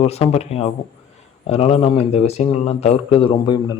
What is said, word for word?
வருஷம் வரையும் ஆகும். அதனால் நம்ம இந்த விஷயங்கள்லாம் தவிர்க்கிறது ரொம்பவும் நல்லது.